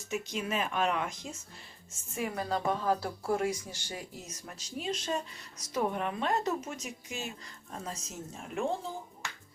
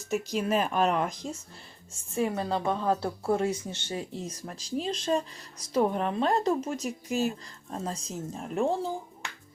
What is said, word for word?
такі не арахіс. З цими набагато корисніше і смачніше. сто грам меду, будь-який, насіння льону.